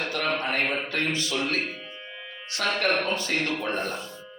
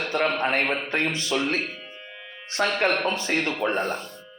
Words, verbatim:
அனைவற்றையும் சொல்லி சங்கல்பம் செய்து கொள்ளலாம்.